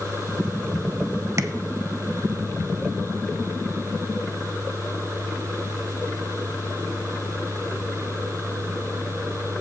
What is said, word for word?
(no speech)